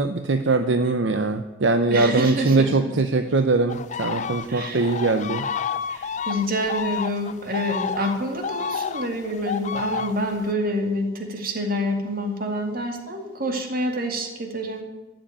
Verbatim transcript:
Bir tekrar deneyeyim mi ya? Yani yardımın için de çok teşekkür ederim. Seninle konuşmak da iyi geldi. Rica ederim. Evet, aklımda da olsun dediğim gibi ama ben böyle meditatif şeyler yapamam falan dersen koşmaya da eşlik ederim.